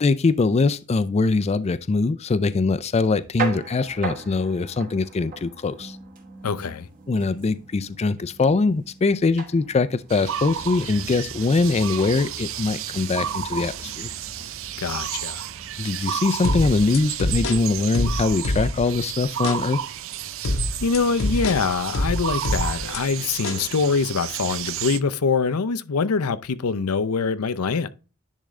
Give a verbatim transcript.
They keep a list of where these objects move so they can let satellite teams or astronauts know if something is getting too close. Okay. When a big piece of junk is falling, space agencies track its path closely and guess when and where it might come back into the atmosphere. Gotcha. Did you see something on the news that made you want to learn how we track all this stuff around Earth? You know what? Yeah, I'd like that. I've seen stories about falling debris before and always wondered how people know where it might land.